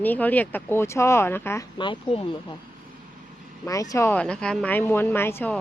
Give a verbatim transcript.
นี่เขาเรียกตะโกช่อนะคะไม้พุ่มนะคะไม้ช่อนะคะไม้ม้วนไม้ช่อ